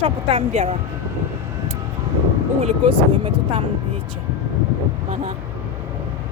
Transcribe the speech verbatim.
nchọpụta m bịara o nwere ka o si wee metụta m dị iche mana